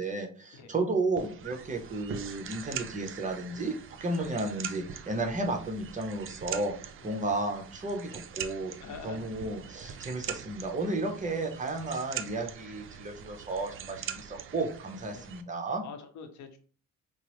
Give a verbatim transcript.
네. 예. 저도 이렇게 그 닌텐도 DS라든지 포켓몬이라든지 옛날에 해봤던 입장으로서 뭔가 추억이 돋고 너무 재밌었습니다. 오늘 이렇게 다양한 이야기 들려주셔서 정말 재밌었고 감사했습니다. 아 저도 제